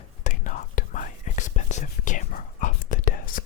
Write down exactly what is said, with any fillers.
They knocked my expensive camera off the desk.